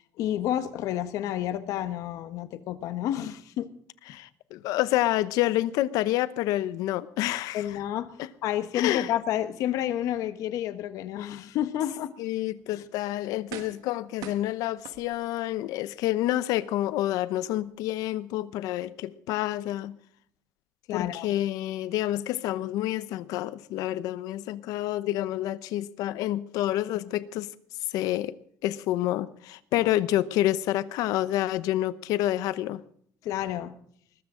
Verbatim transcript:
Y vos, relación abierta, no, no te copa, ¿no? O sea, yo lo intentaría, pero él no. Él no. Ay, siempre pasa, siempre hay uno que quiere y otro que no. Sí, total. Entonces, como que esa no es la opción. Es que no sé, como o darnos un tiempo para ver qué pasa. Claro, Porque digamos que estamos muy estancados, la verdad, muy estancados. Digamos, la chispa en todos los aspectos se esfumó. Pero yo quiero estar acá, o sea, yo no quiero dejarlo. claro.